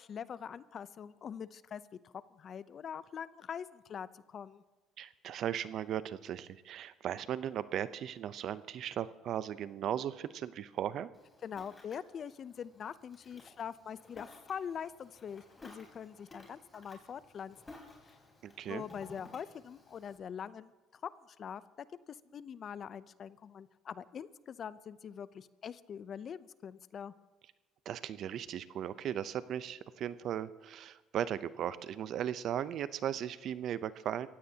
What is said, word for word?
clevere Anpassungen, um mit Stress wie Trockenheit oder auch langen Reisen klarzukommen. Das habe ich schon mal gehört tatsächlich. Weiß man denn, ob Bärtierchen nach so einem Tiefschlafphase genauso fit sind wie vorher? Genau, Bärtierchen sind nach dem Tiefschlaf meist wieder voll leistungsfähig und sie können sich dann ganz normal fortpflanzen. Okay. Nur bei sehr häufigem oder sehr langem Trockenschlaf, da gibt es minimale Einschränkungen, aber insgesamt sind sie wirklich echte Überlebenskünstler. Das klingt ja richtig cool. Okay, das hat mich auf jeden Fall weitergebracht. Ich muss ehrlich sagen, jetzt weiß ich viel mehr über Quallen